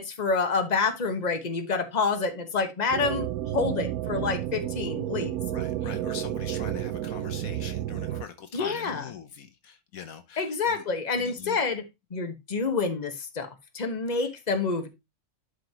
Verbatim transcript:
It's for a, a bathroom break and you've got to pause it and it's like, madam, hold it for like fifteen, please. Right, right. Or somebody's trying to have a conversation during a critical time yeah. in a movie, you know? Exactly. And instead, you're doing this stuff to make the movie